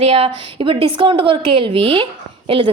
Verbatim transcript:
சரியா? இப்போ டிஸ்கவுண்ட்டுக்கு ஒரு கேள்வி எழுதுங்க.